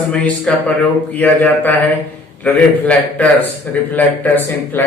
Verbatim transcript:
में इसका प्रयोग किया जाता है रिफ्लेक्टर्स रिफ्लेक्टर्स इन